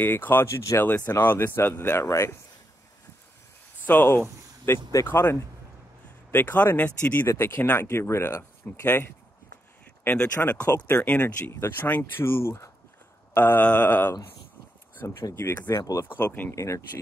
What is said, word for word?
they called you jealous and all this other that, right? So they they caught an they caught an S T D that they cannot get rid of, okay? And they're trying to cloak their energy. They're trying to uh so I'm trying to give you an example of cloaking energy.